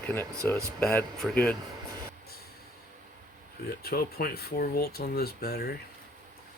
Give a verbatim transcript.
connect, so it's bad for good. We got twelve point four volts on this battery.